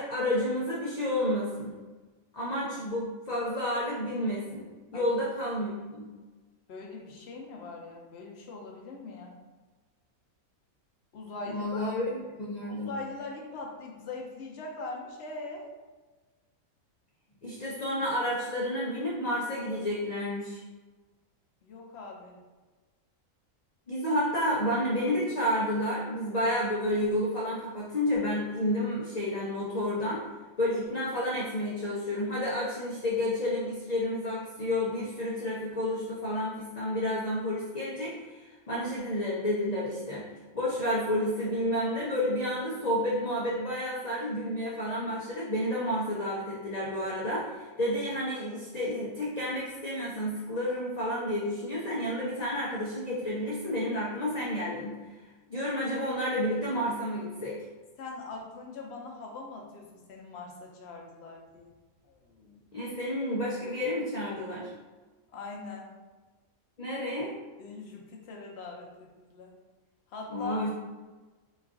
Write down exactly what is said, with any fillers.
Aracımıza bir şey olmasın. Amaç bu. Fazla ağırlık binmesin. Yolda kalmayalım. Böyle bir şey mi var ya? Böyle bir şey olabilir mi ya? Uzaylılar, uzaylılar ip atlayıp zayıflayacaklarmış. Ee? İşte sonra araçlarına binip Mars'a gideceklermiş. Yok abi. Biz hatta bana, beni de çağırdılar. Biz bayağı bir böyle yolu falan kapatınca ben indim şeyden, motordan. Böyle ikna falan etmeye çalışıyorum. Hadi açın işte geçelim, işlerimiz aksıyor, bir sürü trafik oluştu falan fistan, birazdan polis gelecek. Bana şey dediler, dediler işte, boş ver polisi bilmem ne. Böyle bir anda sohbet muhabbet bayağı sardı, gülmeye falan başladık. Beni de Mars'a davet ettiler bu arada. Dedi hani işte tek gelmek istemiyorsan, sıkılırım falan diye düşünüyorsan yanında bir tane arkadaşını getirebilirsin. Benim de aklıma sen geldin. Diyorum acaba onlarla birlikte Mars'a mı gitsek? Sen aklınca bana hava mı atıyorsun, seni Mars'a çağırdılar diye? E senin başka bir yere mi çağırdılar? Aynen. Nereye? Jüpiter'e davet ettiler. Hatta Oy.